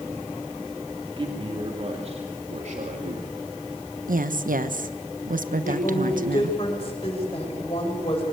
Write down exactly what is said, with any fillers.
Yes, yes, whispered Doctor Martineau. The only difference is that one was